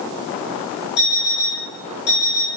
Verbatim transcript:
(no speech)